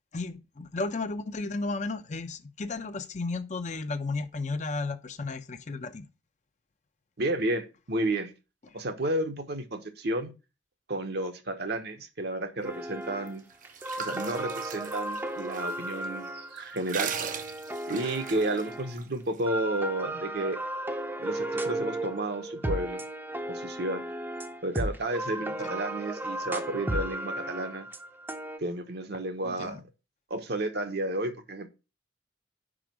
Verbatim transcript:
Y la última pregunta que tengo más o menos es, ¿qué tal el recibimiento de la comunidad española a las personas extranjeras latinas? Bien, bien, muy bien. O sea, puede haber un poco de misconcepción con los catalanes, que la verdad es que representan, o sea, no representan la opinión general y que a lo mejor se siente un poco de que los extranjeros hemos tomado su pueblo o su ciudad. Porque claro, cada vez hay menos catalanes y se va perdiendo la lengua catalana, que en mi opinión es una lengua Entiendo. obsoleta al día de hoy, porque